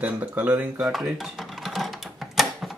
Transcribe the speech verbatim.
then the coloring cartridge,